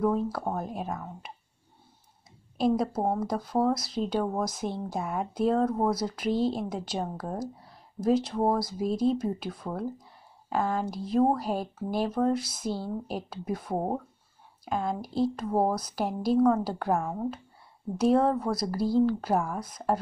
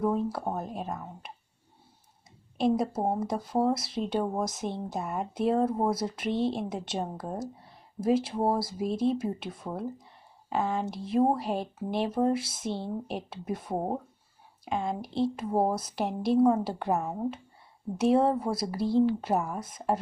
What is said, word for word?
growing all around. In the poem, the first reader was saying that there was a tree in the jungle which was very beautiful and you had never seen it before, and it was standing on the ground. There was a green grass around